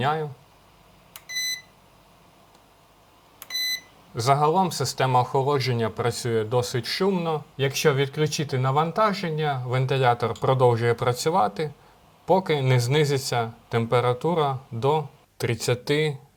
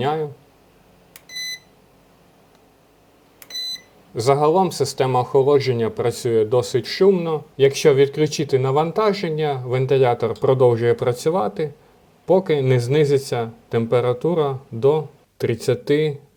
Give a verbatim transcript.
Загалом система охолодження працює досить шумно. Якщо відключити навантаження, вентилятор продовжує працювати, поки не знизиться температура до тридцяти